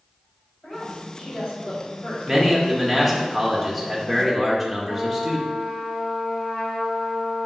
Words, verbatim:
Many of the monastic colleges had very large numbers of students.